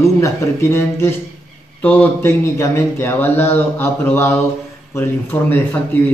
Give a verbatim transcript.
columnas pertinentes, todo técnicamente avalado, aprobado por el informe de factibilidad.